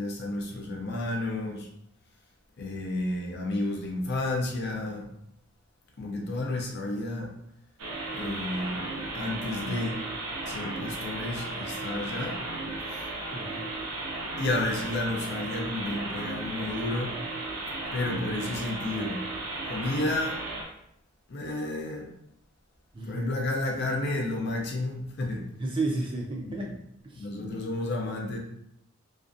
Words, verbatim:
a nuestros hermanos, eh, amigos de infancia, como que toda nuestra vida eh, antes de ser pastores está allá. Y a veces la nostalgia como que pega muy duro, pero por ese sentido, comida, eh, por ejemplo acá la carne es lo máximo. Sí, sí, sí. Nosotros somos amantes